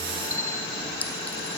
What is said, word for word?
(no speech)